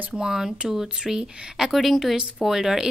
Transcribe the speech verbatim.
one, two, three according to its folder.